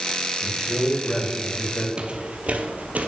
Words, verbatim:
It's true, yes, as you said.